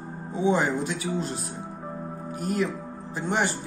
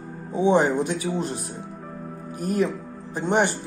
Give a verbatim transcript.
Ой, вот эти ужасы. И, понимаешь,